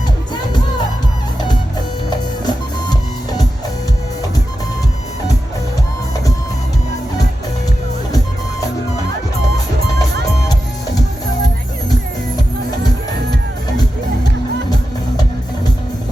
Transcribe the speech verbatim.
(no speech)